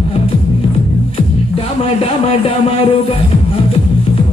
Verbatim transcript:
Dama, dama, dama, ruga.